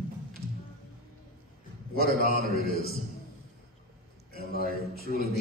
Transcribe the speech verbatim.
What an honor it is, and I truly mean